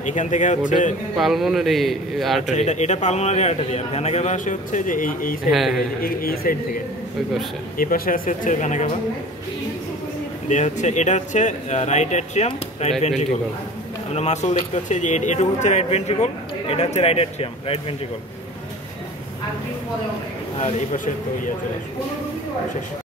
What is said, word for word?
এখান থেকে হচ্ছে পালমোনারি আর্টারি, এটা এটা পালমোনারি আর্টারি। আর ভেনা কাভা আসে হচ্ছে যে এই এই সাইড থেকে, এই সাইড থেকে ওই পাশে, এই পাশে আছে হচ্ছে ভেনা কাভা দেয়া হচ্ছে। এটা হচ্ছে রাইট অ্যাট্রিয়াম, রাইট ভেন্ট্রিকল। আমরা মাসল দেখতে হচ্ছে যে এটুকু হচ্ছে রাইট ভেন্ট্রিকল, এটা হচ্ছে রাইট অ্যাট্রিয়াম, রাইট ভেন্ট্রিকল। আর এই পাশে তো ইয়ে চলে আসে।